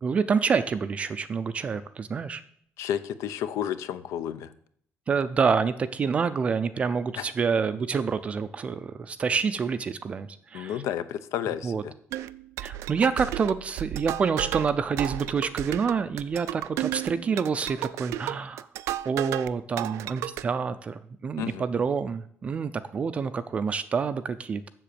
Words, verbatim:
Говорю, там чайки были еще, очень много чаек, ты знаешь? Чайки- это еще хуже, чем голуби. Э, да, они такие наглые, они прям могут у тебя бутерброд из рук, э, стащить и улететь куда-нибудь. Ну да, я представляю себе. Вот. Ну, я как-то вот, я понял, что надо ходить с бутылочкой вина, и я так вот абстрагировался и такой: "О, там амфитеатр, м, Мгм. ипподром, м, так вот оно какое, масштабы какие-то".